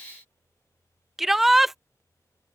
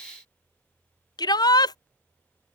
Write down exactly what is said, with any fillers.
Get off!